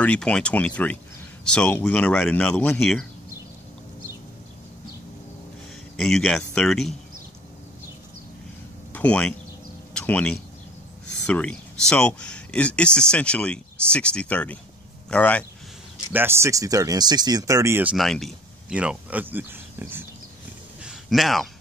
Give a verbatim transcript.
thirty point two three. So we're going to write another one here. And you got thirty point two three. So it's, it's essentially sixty thirty. All right. That's sixty thirty. And sixty and thirty is ninety. You know. Now,